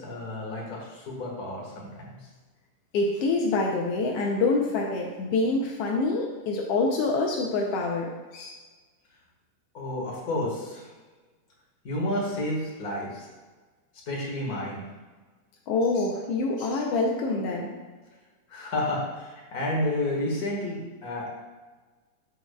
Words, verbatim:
uh, like a superpower sometimes. It is, by the way, and don't forget, being funny is also a superpower. Oh, of course. Humor saves lives, especially mine. Oh, you are welcome then. And uh, recently, uh,